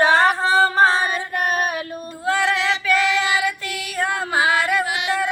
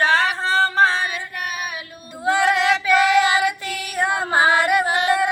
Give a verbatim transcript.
हमार दुआरे पे आरती हमार